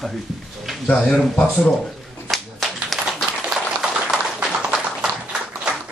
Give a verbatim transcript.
자, 여러분 박수로.